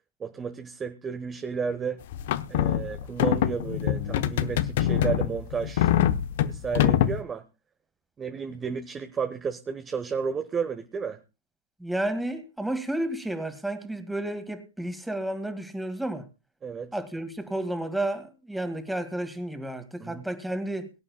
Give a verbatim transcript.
otomotiv sektörü gibi şeylerde e, kullanılıyor, böyle tam milimetrik şeylerle montaj vesaire yapıyor ama ne bileyim bir demir çelik fabrikasında bir çalışan robot görmedik değil mi? Yani ama şöyle bir şey var. Sanki biz böyle hep bilişsel alanları düşünüyoruz ama Evet. atıyorum işte kodlamada yanındaki arkadaşın gibi Hı artık. hı. Hatta kendi